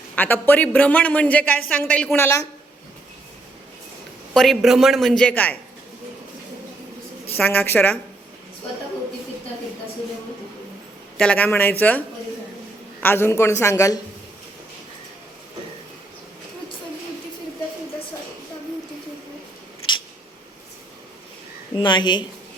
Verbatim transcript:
आता परिभ्रमण म्हणजे काय सांगता येईल कुणाला? परिभ्रमण म्हणजे काय सांग अक्षरा. त्याला काय म्हणायचं? अजून कोण सांगल? नाही,